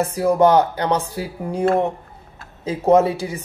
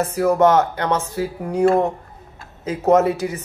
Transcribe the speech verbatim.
বা অ্যামাসফিট নিও এই কোয়ালিটির